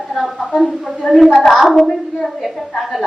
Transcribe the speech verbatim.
ಅಪ್ಪನ ಕೊಟ್ಟಿರೋದ್ರಿಂದ ಅದು ಆ ಮೊಮೆಂಟ್ಗೆ ಅದು ಎಫೆಕ್ಟ್ ಆಗಲ್ಲ.